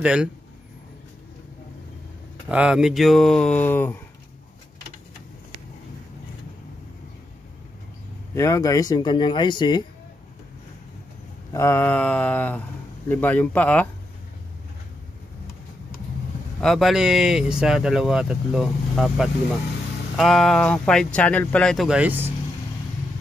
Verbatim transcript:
Del, ah, medyo yeah guys, yung kanyang I C, ah, lima yung paa, ah, bali isa, dalawa, tatlo, apat, lima, ah, five channel pala ito guys.